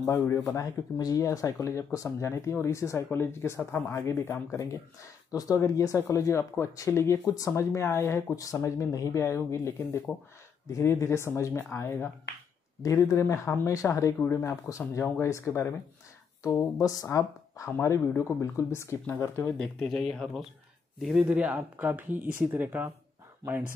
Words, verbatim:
लंबा वीडियो बना है क्योंकि मुझे ये साइकोलॉजी आपको समझानी थी और इसी साइकोलॉजी के साथ हम आगे भी काम करेंगे। दोस्तों अगर ये साइकोलॉजी आपको अच्छी लगी है, कुछ समझ में आया है, कुछ समझ में नहीं भी आई होगी, लेकिन देखो धीरे धीरे समझ में आएगा। धीरे धीरे मैं हमेशा हर एक वीडियो में आपको समझाऊंगा इसके बारे में। तो बस आप हमारे वीडियो को बिल्कुल भी स्किप ना करते हुए देखते जाइए हर रोज़। धीरे धीरे आपका भी इसी तरह का माइंड